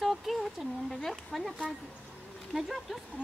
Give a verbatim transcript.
Toki hucha niendelee kufanya kazi. Najua tu siku